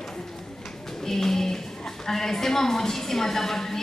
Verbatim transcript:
Eh, agradecemos muchísimo esta oportunidad.